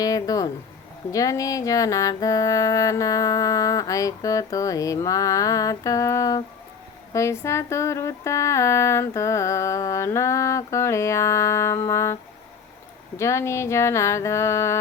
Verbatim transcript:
दोन. जनी जनार्दन ऐकतोय मात, कैसा तो वृत्तांत न कळे आम्हा. जनी जनार्दन